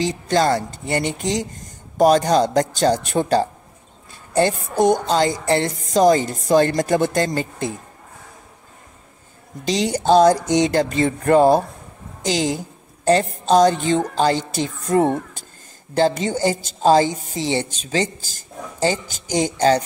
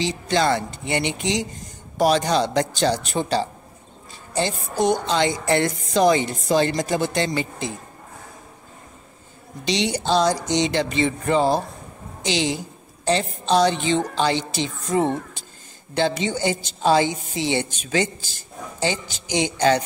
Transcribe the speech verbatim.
B plant यानी कि पौधा, बच्चा, छोटा। F O I L soil, soil मतलब होता है मिट्टी। D R A W draw, A F R you I T fruit, W H I C H which, H A S